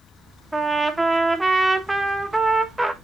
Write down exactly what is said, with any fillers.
(no speech)